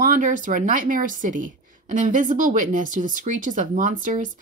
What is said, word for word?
wanders through a nightmarish city, an invisible witness to the screeches of monsters